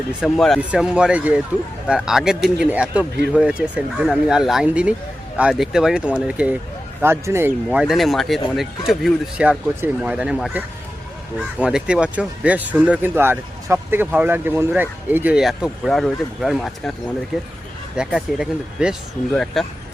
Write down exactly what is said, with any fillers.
December ডিসেম্বরে যেহেতু তার আগের দিন কিন্তু এত ভিড় হয়েছে, সেই জন্য আমি আর লাইন দিইনি আর দেখতে পাইনি তোমাদেরকে। তার জন্য এই ময়দানে মাঠে তোমাদের কিছু ভিউ শেয়ার করছি এই ময়দানে মাঠে। তো তোমরা দেখতেই পাচ্ছ বেশ সুন্দর কিন্তু। আর সব থেকে ভালো লাগছে বন্ধুরা এই যে এত ঘোড়া রয়েছে, ঘোড়ার মাঝখানে তোমাদেরকে দেখাচ্ছি, এটা কিন্তু বেশ সুন্দর একটা